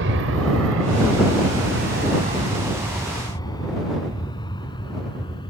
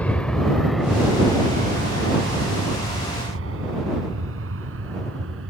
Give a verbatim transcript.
(no speech)